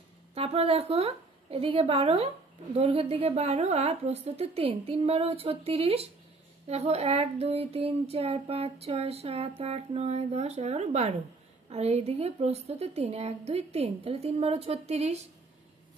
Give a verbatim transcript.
তারপরে দেখো এদিকে বারো, দৈর্ঘ্যের দিকে বারো আর প্রস্থতে তিন, তিন বারো ছত্রিশ। দেখো এক দুই তিন চার পাঁচ ছয় সাত আট নয় দশ এগারো বারো, আর এইদিকে প্রস্থতে তিন, এক দুই তিন, তাহলে তিন বারো ছত্রিশ।